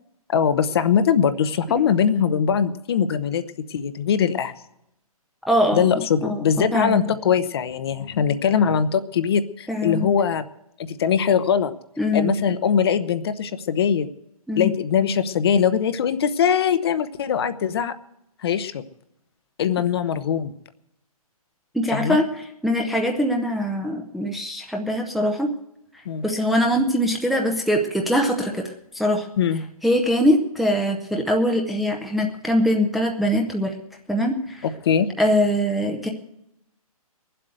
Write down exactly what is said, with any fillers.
آه، بس عامةً برضه الصحاب ما بينها وبين بعض في مجاملات كتير غير الأهل، ده اللي آه، أقصده، آه، بالذات على فعلًا. نطاق واسع، يعني إحنا بنتكلم على نطاق كبير، اللي فعلًا. هو أنتِ بتعملي حاجة غلط، آآ إمم. مثلًا الأم لقت بنتها بتشرب سجاير، لقت إمم. ابنها بيشرب سجاير، لو جات قالت له: "أنت إزاي تعمل كده؟" وقعدت تزعق، هيشرب، الممنوع مرغوب، أنتِ عارفة فاهمة؟ من الحاجات اللي أنا مش حاباها بصراحة، إمم، بُصّي هو أنا مامتي مش كده بس كانت جات لها فترة كده بصراحة، إمم، هي كانت آه، في الأول هي إحنا كام بنت ثلاث بنات وولد تمام، أوكي، آآ كانت